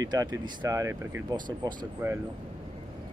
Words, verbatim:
evitate di stare perché il vostro posto è quello.